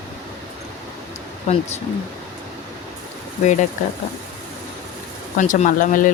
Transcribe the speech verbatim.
కొంచెం వేడెక్కాక కొంచెం అల్లం వెల్లుల్లి